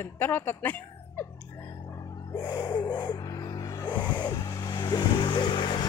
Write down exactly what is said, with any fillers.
Terotot na.